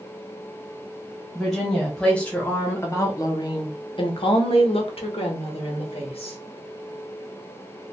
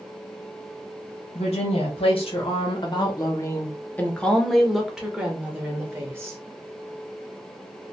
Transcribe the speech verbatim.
Virginia placed her arm about Lorraine and calmly looked her grandmother in the face.